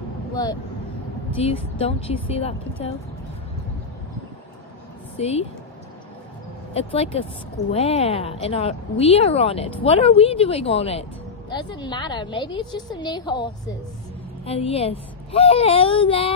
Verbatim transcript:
What? Do you, don't you see that, Pinto? See? It's like a square, and our, we are on it. What are we doing on it? Doesn't matter. Maybe it's just some new horses. Oh, yes. Hello there.